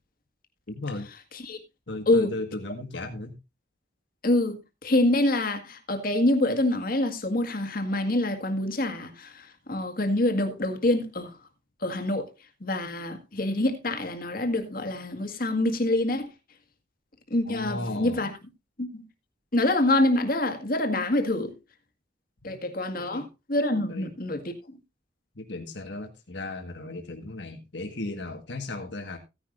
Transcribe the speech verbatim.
Đúng rồi, Thì tôi tôi ừ, tôi tôi cảm thấy chả phải. ừ, thế nên là ở cái như vừa nãy tôi nói là số một hàng hàng mành ấy là quán bún chả ờ, gần như là đầu đầu tiên ở ở Hà Nội, và hiện hiện tại là nó đã được gọi là ngôi sao Michelin đấy. Nhờ- như Ồ, và nó rất là ngon nên bạn rất là rất là đáng phải thử cái cái quán đó, rất là nổi, nổi, tôi nổi tiếng. quyết định sau đó ra Hà Nội để thử món này, để khi nào tháng sau tôi hành.